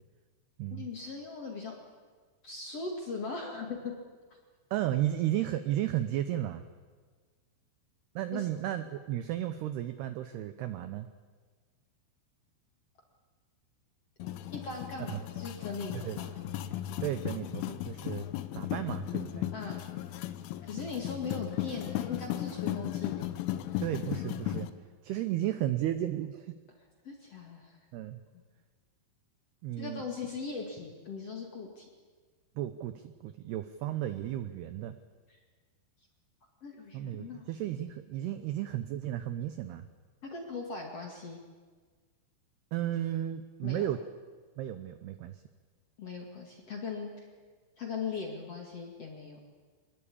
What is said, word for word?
嗯。女生用的比较梳子吗？嗯，已已经很已经很接近了。那不是，那你那女生用梳子一般都是干嘛呢？一般干嘛？就是整理头发。对对对，整理头发就是打扮嘛，对不对？啊，可是你说没有电，那应该不是吹风机。对，不是不是，其实已经很接近。真的假的？嗯，这个东你西是液体，你说是固体。不固体固体，有方的也有圆的，那有方的有，圆呢？其实已经很已经已经很接近了，很明显了。它跟头发有关系？嗯，没有，没有没有没有没关系。没有关系。它跟它跟脸有关系也没有。